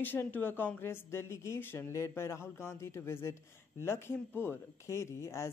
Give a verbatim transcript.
To a Congress delegation led by Rahul Gandhi to visit Lakhimpur Kheri as